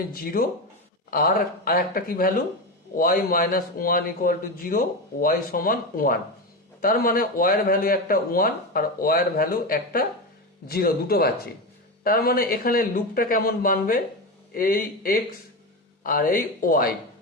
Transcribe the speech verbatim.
Zero আর একটা কি value Y minus one equal to zero, Y সমান ওয়ান। তার মানে ওয়াই এর ভ্যালু একটা ওয়ান আর ওয়াই এর ভ্যালু একটা জিরো, দুটো পাচ্ছি। তার মানে এখানে লুপটা কেমন বানবে, এই এক্স আর এই ওয়াই